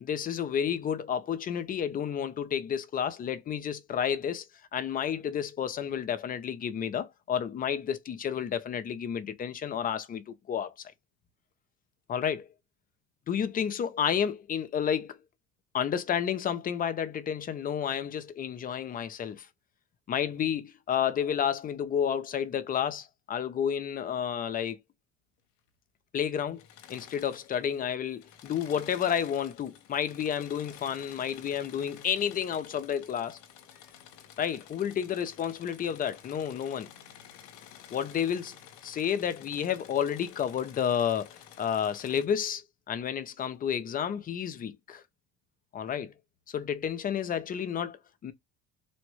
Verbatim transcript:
this is a very good opportunity, I don't want to take this class, let me just try this, and might this person will definitely give me the, or might this teacher will definitely give me detention or ask me to go outside. All right, do you think so I am in uh, like understanding something by that detention? No, I am just enjoying myself. Might be uh, they will ask me to go outside the class, I'll go in uh, like playground. Instead of studying, I will do whatever I want to. Might be I'm doing fun, might be I'm doing anything outside the class, right? Who will take the responsibility of that? No, no one. What they will s- say that we have already covered the uh, syllabus, and when it's come to exam he is weak. All right, so detention is actually not